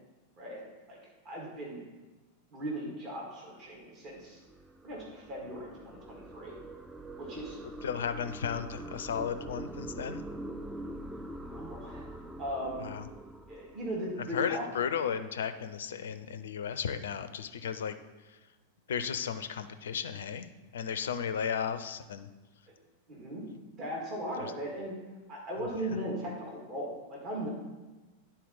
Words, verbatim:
right? Like, I've been really job searching since pretty much February twenty twenty-three, which is... Still haven't found a solid one since then? Um, wow. You know, the, I've the heard it's brutal in tech in the, in, in the U S right now, just because, like, there's just so much competition, hey? And there's so many layoffs, and... Mm-hmm. That's a lot of it, and I, I wasn't even in a technical role. Like, I'm